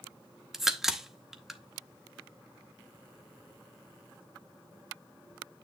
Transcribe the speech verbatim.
(no speech)